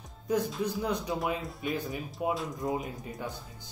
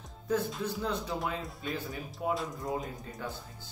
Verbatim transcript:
This business domain plays an important role in data science.